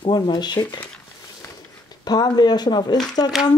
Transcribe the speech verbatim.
Unheimlich schick. Paaren wir ja schon auf Instagram.